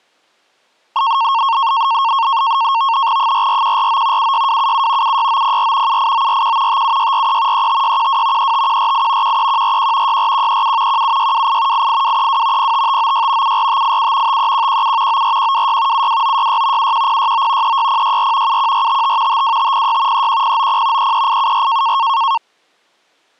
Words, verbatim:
(no speech)